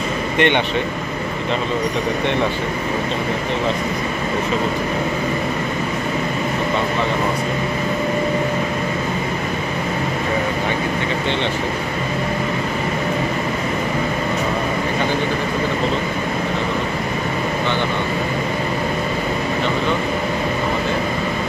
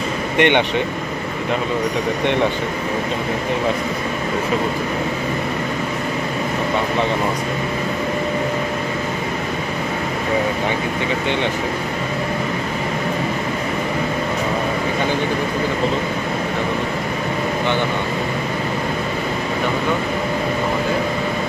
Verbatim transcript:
তেল আসে, এটা হলো এটাতে তেল আসে, এটাতে তেল আসতেছে, এসব হচ্ছে বাল্ব লাগানো আছে, ট্যাঙ্কির থেকে তেল আসে। এখানে যেটা দেখতে যেটা হলুদ, এটা হলুদ লাগানো আছে, এটা হলো আমাদের